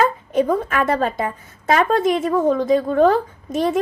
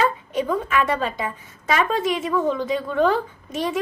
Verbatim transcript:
এবং আদা বাটা। তারপর দিয়ে দিব হলুদের গুঁড়ো, দিয়ে